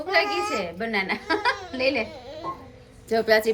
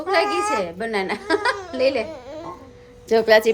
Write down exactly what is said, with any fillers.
ભૂખ લાગી છે બનાના લઈ લે જો પ્લાસ્ટિક